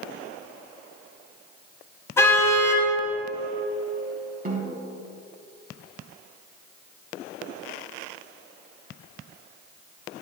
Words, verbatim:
(no speech)